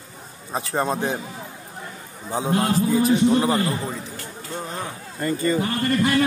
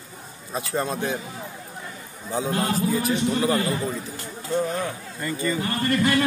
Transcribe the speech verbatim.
আজকে আমাদের ভালো লাঞ্চ দিয়েছে। ধন্যবাদ নৌকো কমিটিকে। Thank you.